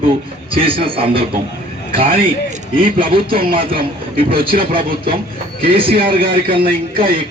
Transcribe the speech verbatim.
చేసిన సందర్భం. కానీ ఈ ప్రభుత్వం మాత్రం ఇప్పుడు వచ్చిన ప్రభుత్వం కేసీఆర్ గారి కన్నా ఇంకా